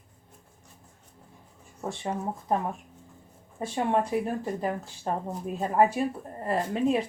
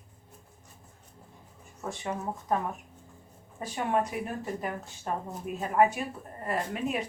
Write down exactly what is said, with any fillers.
شوفوا شلون مختمر، هالشلون ما تريدون تقدرون تشتغلون بيها. العجين من يرتفع